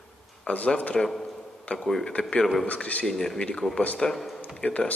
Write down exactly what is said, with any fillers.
А завтра, такое, это первое воскресенье Великого Поста, это